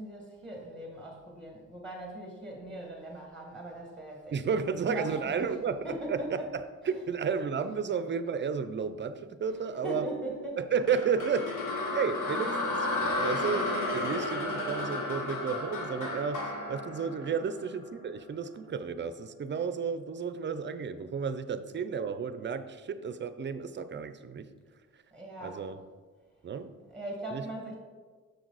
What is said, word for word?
Sie das hier im Leben ausprobieren. Wobei natürlich hier mehrere Lämmer haben, aber das wäre jetzt... Ich wollte gerade sagen, also mit einem, mit einem Lamm ist auf jeden Fall eher so ein Low-Budget-Hirte, aber hey, wenigstens, weißt du, die nächste Minute so Vorblick, sondern eher öfter so realistische Ziele. Ich finde das gut, Katharina. Das ist genauso, so sollte man das angehen. Bevor man sich da zehn Lämmer holt und merkt, shit, das Leben ist doch gar nichts für mich. Ja. Also, ne? Ja, ich glaube, wenn man sich